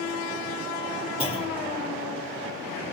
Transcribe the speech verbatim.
(no speech)